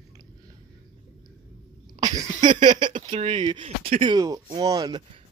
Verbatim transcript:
Three, two, one.